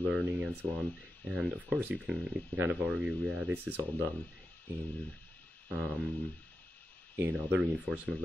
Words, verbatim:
learning and so on. And of course you can you can kind of argue, yeah, this is all done in um, in other reinforcement